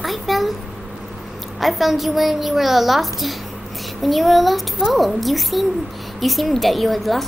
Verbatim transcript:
I found I found you when you were a lost when you were a lost foal. You seemed you seemed that you were lost